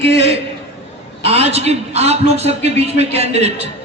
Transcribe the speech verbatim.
कि आज के आप लोग सबके बीच में कैंडिडेट